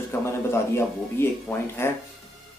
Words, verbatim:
का मैंने बता दिया, वो भी एक पॉइंट है।